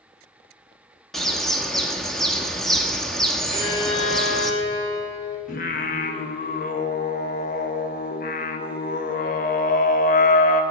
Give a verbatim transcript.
(no speech)